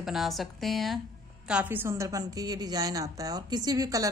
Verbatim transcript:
बना सकते हैं। काफ़ी सुंदर बन के ये डिज़ाइन आता है और किसी भी कलर